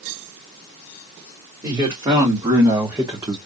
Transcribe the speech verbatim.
He had found Bruno Heceta's